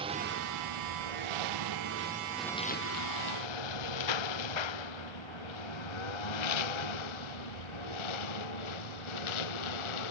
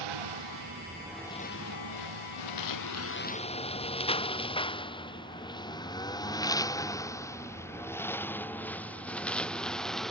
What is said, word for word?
(no speech)